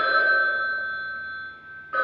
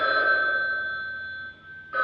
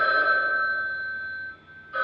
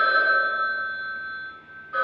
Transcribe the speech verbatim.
(no speech)